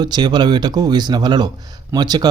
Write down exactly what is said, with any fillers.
చేపల వేటకు వేసిన వలలో మత్స్యకారులు